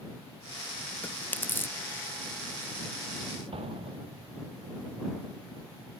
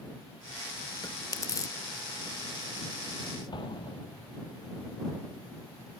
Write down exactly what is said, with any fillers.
(no speech)